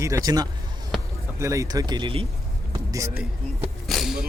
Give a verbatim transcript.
ही रचना आपल्याला इथं केलेली दिसते.